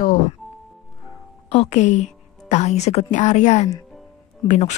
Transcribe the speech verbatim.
Okay, tanging sagot ni Aryan. Binuksan